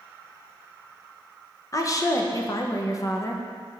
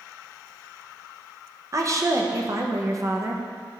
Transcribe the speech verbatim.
I should if I were your father.